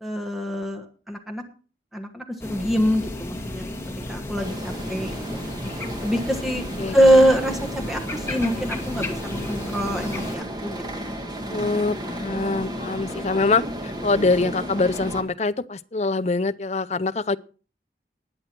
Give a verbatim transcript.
Eee, anak-anak anak-anak disuruh diem gitu maksudnya ketika aku lagi capek gitu. Lebih ke si Oke. ke rasa capek aku sih mungkin aku nggak bisa mengontrol emosi aku gitu. Oh, paham paham sih, Kak, memang kalau dari yang Kakak barusan sampaikan itu pasti lelah banget ya, Kak, karena Kakak